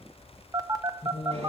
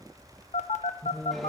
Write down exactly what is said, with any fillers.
(no speech)